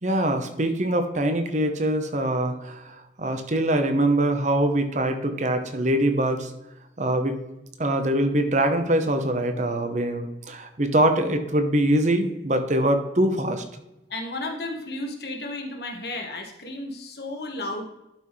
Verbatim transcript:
Yeah, speaking of tiny creatures, uh, uh, still I remember how we tried to catch ladybugs. Uh, we, uh, there will be dragonflies also, right? Uh, we, we thought it would be easy, but they were too fast. And one of them flew straight away into my hair. I screamed so loud